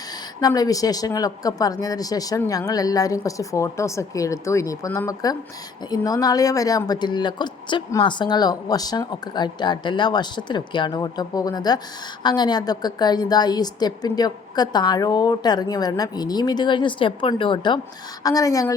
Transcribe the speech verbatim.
നമ്മൾ വിശേഷങ്ങളൊക്കെ പറഞ്ഞതിന് ശേഷം ഞങ്ങളെല്ലാവരും കുറച്ച് ഫോട്ടോസൊക്കെ എടുത്തു. ഇനിയിപ്പോൾ നമുക്ക് ഇന്നോ നാളെയോ വരാൻ പറ്റില്ല, കുറച്ച് മാസങ്ങളോ വർഷം ഒക്കെ ആയിട്ട് എല്ലാ വർഷത്തിലൊക്കെയാണ് കേട്ടോ പോകുന്നത്. അങ്ങനെ അതൊക്കെ കഴിഞ്ഞതാ ഈ സ്റ്റെപ്പിൻ്റെ ഒക്കെ താഴോട്ട് ഇറങ്ങി വരണം. ഇനിയും ഇത് കഴിഞ്ഞ് സ്റ്റെപ്പ് ഉണ്ട് കേട്ടോ. അങ്ങനെ ഞങ്ങൾ